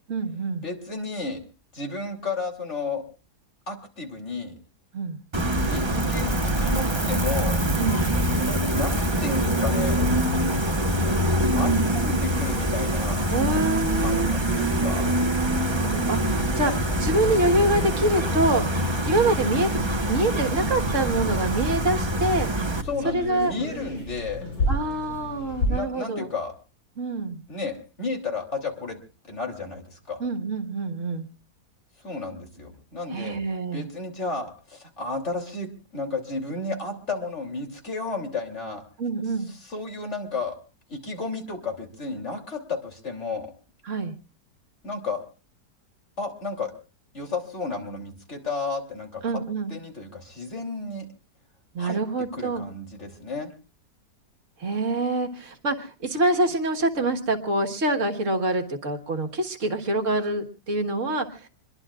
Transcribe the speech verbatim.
うんうん、別に自分からそのアクティブに人間にとっても、うん、なんていうんですかね、舞い込んでくるみたいな感覚ですか。あ、じゃあ自分に余裕ができると今まで見え、見えてなかったものが見え出して、そうそれが見えるんで、ああ、なるほど。な、なんていうか、うん、ね、見えたら、あ、じゃあこれってなるじゃないですか。うんうんうんうん。そうなんですよ。なんで別にじゃあ新しいなんか自分に合ったものを見つけようみたいな、うんうん、そういうなんか意気込みとか別になかったとしても、はい、なんかあ、なんか良さそうなもの見つけたってなんか勝手にというか自然に入ってくる感じですね。へえ、まあ一番最初におっしゃってましたこう視野が広がるっていうかこの景色が広がるっていうのは